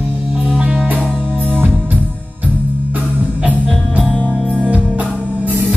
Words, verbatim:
(no speech)